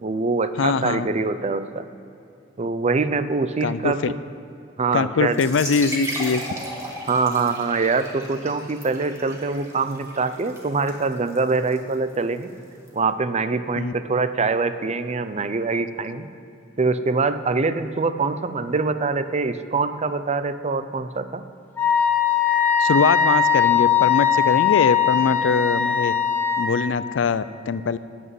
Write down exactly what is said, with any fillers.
वो वो अच्छा हाँ हाँ। कारीगरी होता है उसका। तो वही मेरे को उसी का। कानपुर फे हाँ कानपुर शायद। फेमस ही इसलिए। हाँ हाँ हाँ यार, तो सोचा हूँ कि पहले चलते हैं वो काम निपटा के तुम्हारे साथ गंगा बहराइच वाला चलेंगे। वहाँ पे मैगी पॉइंट हम्म, पे थोड़ा चाय वाय पियेंगे, हम मैगी वैगी खाएंगे। फिर उसके बाद अगले दिन सुबह कौन सा मंदिर बता रहे थे, इस्कॉन का बता रहे थे, और कौन सा था? शुरुआत वहां से करेंगे, परमठ से करेंगे। परमठ हमारे भोलेनाथ का टेम्पल।